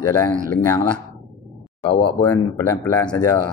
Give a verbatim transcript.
jalan lengang lah. Bawa pun pelan-pelan saja.